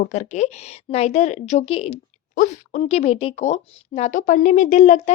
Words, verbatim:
करके नाइदर जो कि उस उनके बेटे को ना तो पढ़ने में दिल लगता है